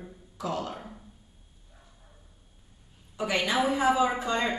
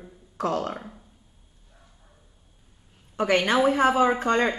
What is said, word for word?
color. Okay, now we have our color